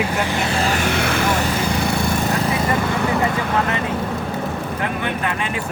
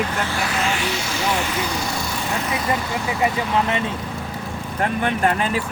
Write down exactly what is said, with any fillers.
जण त्याच्यामध्ये प्रत्येक जण प्रत्येकाच्या मनाने तन मन धनाने